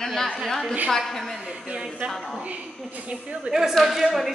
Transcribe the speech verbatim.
Not, you don't have to tuck him into yeah, exactly. the tunnel. You feel the it was so cute when he